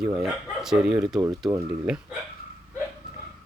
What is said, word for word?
ായ ചെറിയൊരു തൊഴുത്തുകൊണ്ട് ഇതിൽ